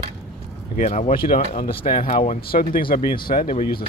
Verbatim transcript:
Again, I want you to understand how when certain things are being said, they will use the